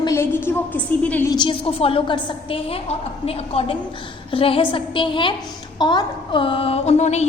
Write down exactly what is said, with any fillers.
मिलेगी कि वो किसी भी रिलीजियस को फॉलो कर सकते हैं और अपने अकॉर्डिंग रह सकते हैं। और उन्होंने